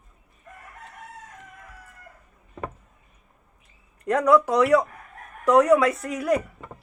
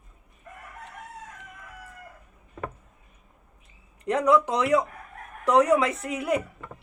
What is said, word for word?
Yan o, toyo. Toyo may sili.